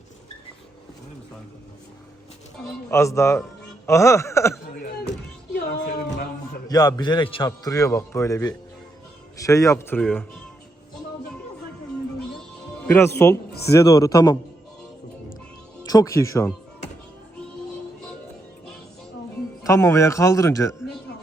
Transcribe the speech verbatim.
Az daha. Aha. Ya bilerek çarptırıyor bak, böyle bir şey yaptırıyor. Biraz sol size doğru, tamam. Çok iyi şu an. Tam havaya kaldırınca